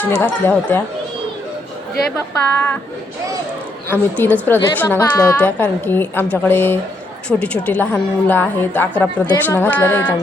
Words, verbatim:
घातल्या होत्या. जय बाप्पा. आम्ही तीनच प्रदक्षिणा घातल्या होत्या कारण की आमच्याकडे छोटी छोटी लहान मुलं आहेत. अकरा प्रदक्षिणा घातल्या नाहीत आम्ही.